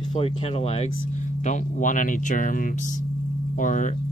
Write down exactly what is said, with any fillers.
for your candle eggs. Don't want any germs or